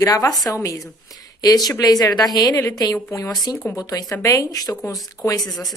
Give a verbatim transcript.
gravação mesmo. Este blazer da Renner, ele tem o punho assim, com botões também. Estou com, os, com esses acessórios